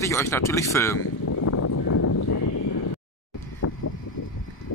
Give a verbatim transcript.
Ich euch natürlich filmen.